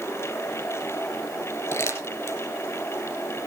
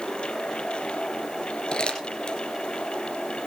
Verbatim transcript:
(no speech)